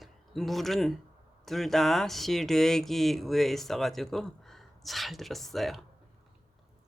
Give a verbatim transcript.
물은 둘 다 시래기 위에 있어가지고 잘 들었어요.